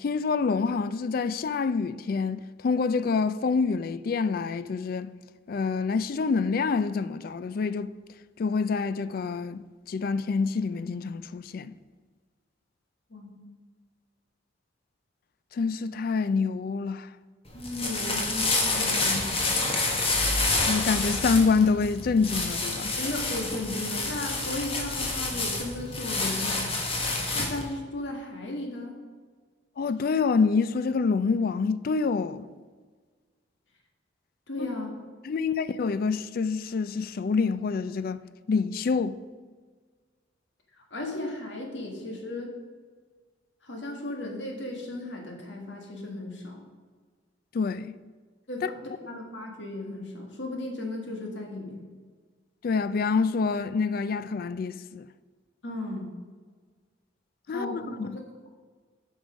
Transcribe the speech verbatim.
听说龙好像就是在下雨天，通过这个风雨雷电来，就是呃来吸收能量还是怎么着的，所以就就会在这个极端天气里面经常出现，真是太牛了！我感觉三观都被震惊了，对吧？真的会震惊的。那所以这样的话，也真的是有人是在住在海里的。哦，对哦，你一说这个龙王，对哦，对呀、他们应该也有一个是就是是是首领或者是这个领袖。而且海底其实好像说人类对深海的开发其实很少，对。对但。发对它的挖掘也很少，说不定真的就是在里面。对啊，比方说那个亚特兰蒂斯，嗯，他们好，这个